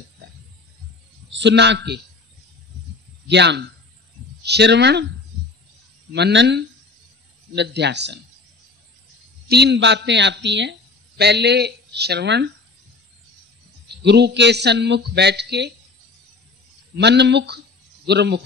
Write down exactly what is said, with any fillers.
सुना के ज्ञान, श्रवण, मनन, निध्यासन, तीन बातें आती हैं। पहले श्रवण, गुरु के सन्मुख बैठ के, मनमुख गुरुमुख